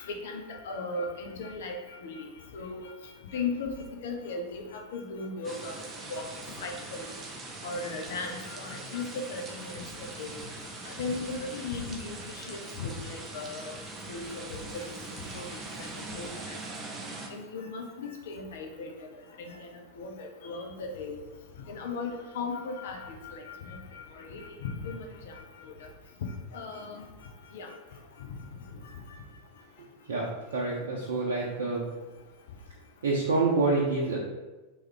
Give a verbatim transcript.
we can't uh, enjoy life fully. So, to improve physical health, you have to do yoga, walk, cycle, or uh, dance, or at least uh, thirty minutes a day. Plus, protein needs nutritious food like uh, fruits, or vegetables, eggs, and whole grains. Then you must be stay hydrated, drink enough water throughout the day, then avoid harmful habits like smoking or eating too much junk food. Uh, yeah. Yeah, correct. Uh, So, like, uh, a strong body gives